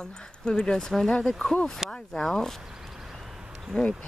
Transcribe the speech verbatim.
We were doing swimming. There are the cool flags out. Very